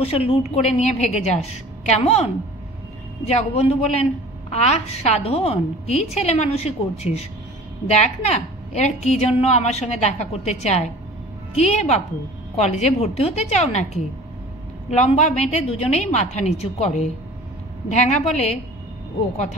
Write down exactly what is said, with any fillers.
বসে লুট করে নিয়ে ভেগে যাস কেমন? জগবন্ধু বলেন, আহ সাধন, কি ছেলে মানুষই করছিস, দেখ না এরা কি জন্য আমার সঙ্গে দেখা করতে চায়। কি হে বাপু, কলেজে ভর্তি হতে চাও নাকি? লম্বা বেঁটে দুজনেই মাথা নিচু করে। ঢ্যাঙা বলে, ও কথা